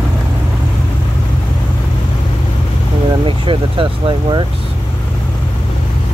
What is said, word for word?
I'm going to make sure the test light works.